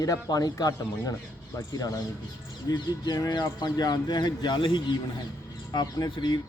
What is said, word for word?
ਜਿਹੜਾ ਪਾਣੀ ਘੱਟ ਮੰਗਣ। ਬਾਕੀ ਰਾਣਾ ਵੀਰ ਜੀ ਵੀਰ ਜੀ ਜਿਵੇਂ ਆਪਾਂ ਜਾਣਦੇ ਹਾਂ ਜਲ ਹੀ ਜੀਵਨ ਹੈ। ਆਪਣੇ ਸਰੀਰ